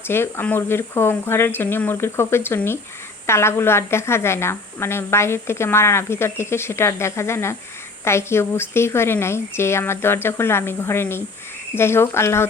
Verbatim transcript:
যে মুরগির খোপ ঘরের জন্য মুরগির খোপের জন্য তালাগুলো আর দেখা যায় না, মানে বাইরের থেকে মারা না ভিতর থেকে সেটা আর দেখা যায় না, তাই কেউ বুঝতেই পারে নাই যে আমার দরজা খোলা আমি ঘরে নেই। যাই হোক, আল্লাহ